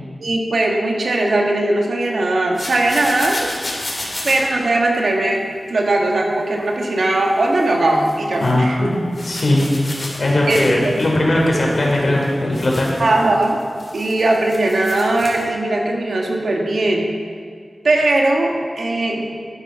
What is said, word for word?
Y pues muy chévere, o sea, mira, yo no sabía nada, sabía nada, pero no sabía mantenerme flotando, o sea, como que en una piscina honda me ahogaba y ya. Ah, sí, es lo que, lo primero que se aprende, creo, el flotar. Ajá, y aprendí a nadar y mira que me iba súper bien. Pero eh,